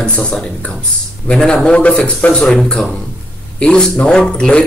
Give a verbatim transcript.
of earnings incomes. When an amount of expense or income is not related